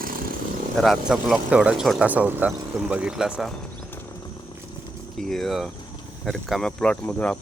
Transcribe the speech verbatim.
तर आजचा ब्लॉग तेवढा छोटासा होता. तुम्ही बघितला असा की रिकाम्या प्लॉटमधून आपण